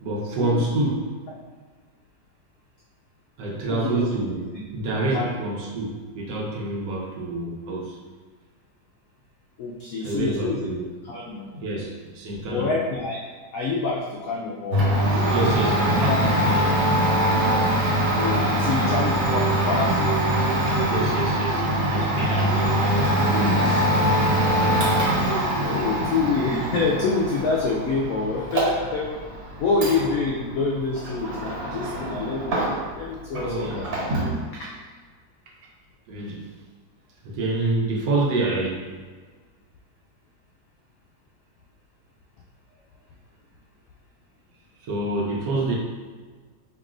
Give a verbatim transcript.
But from school, I travel to direct from school without coming back to house. Okay, I so went you back to to Kano. yes, it's in But Kano. right now, are you back to Kano or Yes, yes, I'm back in Kano. okay, so you travel to work past? Yes, yes, yes. It's been about almost two weeks. Oh, two weeks. two weeks without your paper. What were you doing during those two weeks? Like, just uh, let me let me tell us about that. Um, wait. Then the first day I so the first day